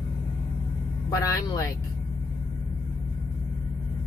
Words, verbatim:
But I'm like,